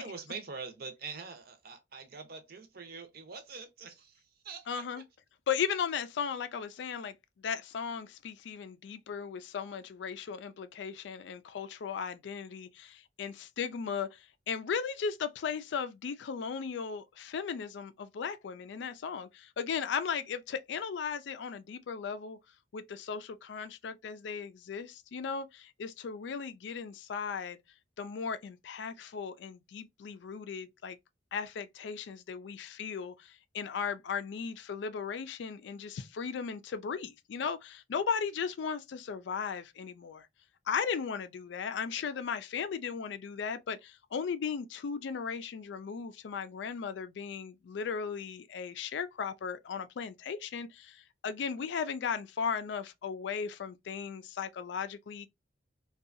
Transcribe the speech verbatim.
it was made for us, but uh, I got bad news for you. It wasn't. Uh-huh. But even on that song, like I was saying, like that song speaks even deeper with so much racial implication and cultural identity and stigma and really just a place of decolonial feminism of black women in that song. Again, I'm like, if to analyze it on a deeper level with the social construct as they exist, you know, is to really get inside the more impactful and deeply rooted like affectations that we feel in our our need for liberation and just freedom and to breathe. You know, nobody just wants to survive anymore. I didn't want to do that. I'm sure that my family didn't want to do that, but only being two generations removed to my grandmother being literally a sharecropper on a plantation, again, we haven't gotten far enough away from things psychologically